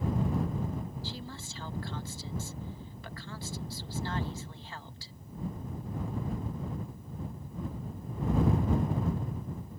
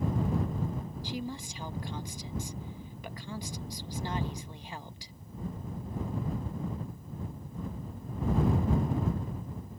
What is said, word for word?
She must help Constance, but Constance was not easily helped.